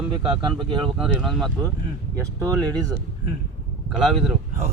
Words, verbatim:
ಕಾಕನ ಬಗ್ಗೆ ಹೇಳ್ಬೇಕಂದ್ರೆ ಇನ್ನೊಂದು ಮಾತು, ಎಷ್ಟೋ ಲೇಡೀಸ್ ಕಲಾವಿದರು